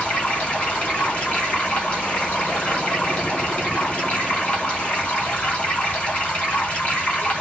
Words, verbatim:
(no speech)